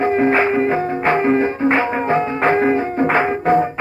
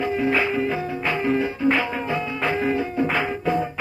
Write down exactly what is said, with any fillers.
(no speech)